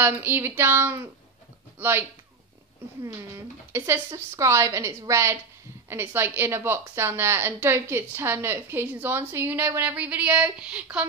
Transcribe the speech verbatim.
Um, either down, like, hmm, it says subscribe and it's red and it's like in a box down there, and don't forget to turn notifications on so you know when every video comes